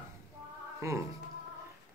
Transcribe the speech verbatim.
Hmm.